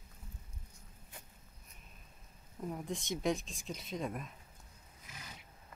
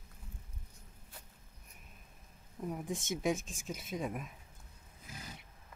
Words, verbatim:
Alors Décibel, qu'est-ce qu'elle fait là-bas?